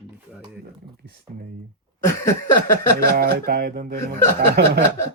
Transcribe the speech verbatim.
Hindi kaya yun. Mag-snail. Kaya tayo doon din magkatawa.